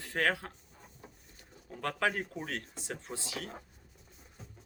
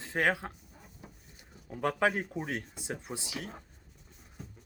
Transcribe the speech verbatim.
faire, on va pas les coller cette fois-ci.